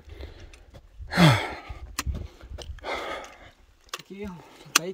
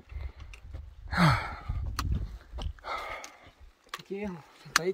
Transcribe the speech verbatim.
Kia, thấy